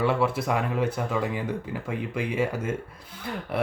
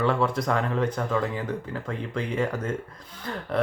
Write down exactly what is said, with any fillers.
ഉള്ള കുറച്ച് സാധനങ്ങൾ വെച്ചാൽ തുടങ്ങിയത്. പിന്നെ പയ്യെ പയ്യെ അത്